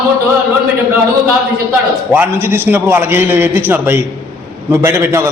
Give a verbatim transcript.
Loan పెట్టినప్పుడు అడుగు కావాల్సి చెప్తాడు. వాడి నుంచి తీసుకున్నప్పుడు వాళ్ళకి ఎట్టించినారు భయ్, నువ్వు బయట పెట్టినావు కదా.